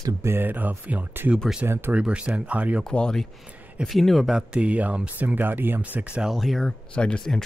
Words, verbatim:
a bit of, you know, two percent, three percent audio quality. If you knew about the um, SimGot E M six L here, so I just introduced